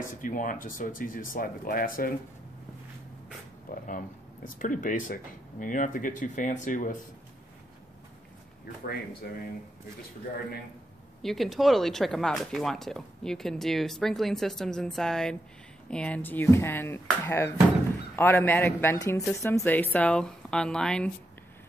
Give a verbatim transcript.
if you want, just so it's easy to slide the glass in. But um, it's pretty basic. I mean, you don't have to get too fancy with your frames. I mean, they're just for gardening. You can totally trick them out if you want to. You can do sprinkling systems inside, and you can have automatic venting systems. They sell online